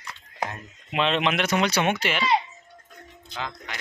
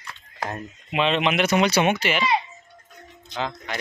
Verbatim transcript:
मंदिरासमोर चमकतो यार. हा